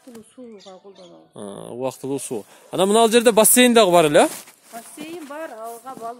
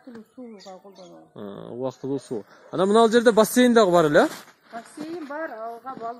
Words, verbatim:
Сууга колдонобуз. Убактылуу суу. Ана мына жерде бассейн дагы бар эле? Бассейн бар, алга балык